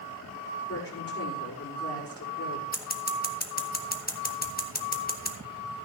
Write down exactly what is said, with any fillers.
Bertram twinkled and glanced at Billy.